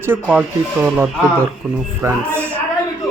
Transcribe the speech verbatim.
మంచి క్వాలిటీతో లడ్డు దొరుకును ఫ్రెండ్స్.